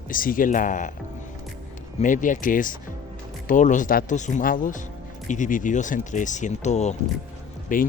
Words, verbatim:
sigue la media, que es todos los datos sumados y divididos entre ciento veinte